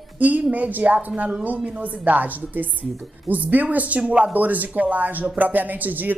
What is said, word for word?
imediato na luminosidade do tecido. Os bioestimuladores de colágeno propriamente dito